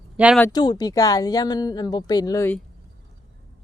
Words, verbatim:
ยันว่าจูดปีกายนี่ยันมันมันบ่เป็นเลย